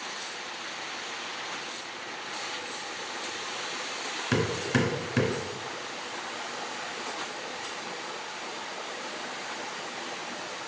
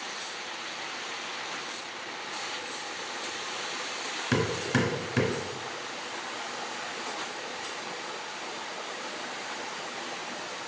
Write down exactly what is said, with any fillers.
(no speech)